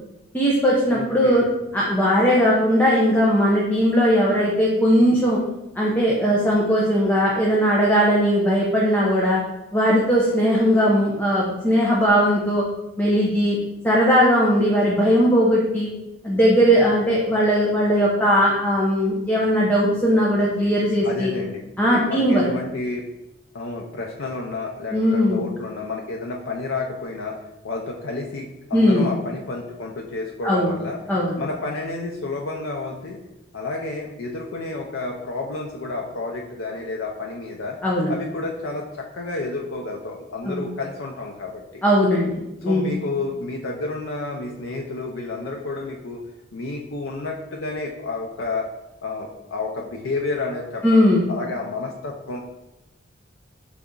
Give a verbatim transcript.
తీసుకొచ్చినప్పుడు ఆహ్, వారే గాకుండా ఇంకా మన టీమ్‌లో ఎవరైతే కొంచెం అంటే ఆహ్, సంకోచంగా ఏదన్నా అడగాలని భయపడినా గూడా వారితో స్నేహంగా ము ఆహ్, స్నేహభావంతో మెలిగి, సరదాగా ఉండి, వారి భయం పోగొట్టి దగ్గర అంటే వాళ్ళ వాళ్ళ యొక్క ఆహ్, హ్మ్, ఏమన్నా డౌట్స్ ఉన్నా గూడా క్లియర్ చేసి అదేనండి. ఆ! ఇప్పుడు టీమ్ వర్క్. మనకెటువంటి ఆహ్, ప్రశ్నలున్నా, లేకపోతే హ్మ్. డౌట్లున్నా, మనకేదైనా పని రాకపోయినా వాళ్ళతో కలిసి అందరం హ్మ్. ఆ పని పంచుకుంటూ చేసుకోవడం అవును. వల్ల అవును. మన పననేది సులభంగా అవుద్ది. అలాగే ఎదుర్కొనే ఒక ప్రాబ్లమ్స్ గూడా ఆ ప్రాజెక్ట్ గాని, లేదా ఆ పని మీద అవును. అవి కూడా చాలా చక్కగా ఎదుర్కోగలుగుతాం. అందరూ అవును. కలిసుంటాం కాబట్టి. అవునండి. సో, హ్మ్. మీకు మీ దగ్గరున్న మీ స్నేహితులు వీళ్ళందరూ కూడా మీకు, మీకు ఉన్నట్టుగానే ఆ ఒక ఆహ్, ఆ ఒక బిహేవియర్ అనేది చెప్పొచ్చు. హ్మ్. అలాగే ఆ మనస్తత్వం